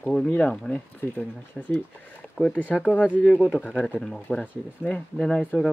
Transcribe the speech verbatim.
こうミラーもねついておりましたし、こうやってひゃくはちじゅうごと書かれているのも誇らしいですね。で内装が